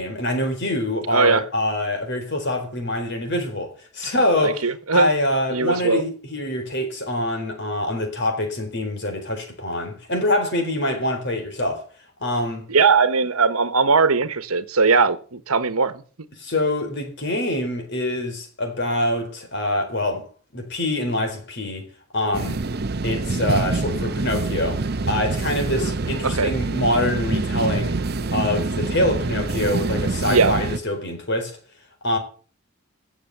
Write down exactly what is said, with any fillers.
And I know you are oh, yeah. uh, a very philosophically minded individual. So Thank you. I uh, you wanted well. to hear your takes on uh, on the topics and themes that it touched upon, and perhaps maybe you might want to play it yourself. Um, yeah, I mean, I'm I'm already interested. So yeah, tell me more. So the game is about uh, well, the P in Lies of P. Um, it's uh, short for Pinocchio. Uh, it's kind of this interesting okay. modern retelling of the tale of Pinocchio with like a sci-fi yeah. dystopian twist. Uh,